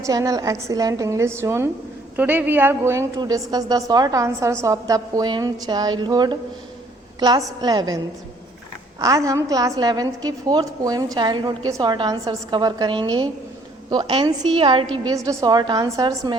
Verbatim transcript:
Channel Excellent English Zone. Today we are going to discuss the short answers of the poem Childhood, class eleventh. आज हम class eleventh की fourth poem childhood के short answers cover करेंगे। तो N C E R T based short answers में